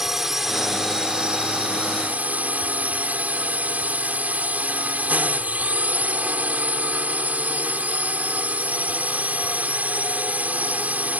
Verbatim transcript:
(no speech)